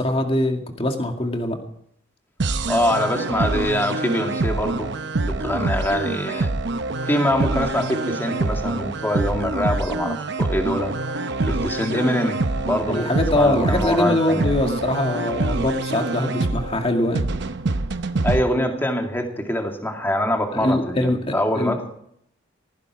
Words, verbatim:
الصراحة دي كنت بسمع كل ده بقى. اه انا بسمع دي يعني، في بيونسي برضه اللي بتغني اغاني. في ما ممكن اسمع خمسين سنت مثلا، بتوع اللي هم الراب ولا ما اعرفش ايه دول. خمسين سنت، امينيم برضه الحاجات اه الحاجات القديمة دي برضه الصراحة برضه ساعات الواحد بيسمعها حلوة يعني. اي اغنيه بتعمل هيت كده بسمعها يعني، انا بتمرن ال في الجيم ال فاول ال ما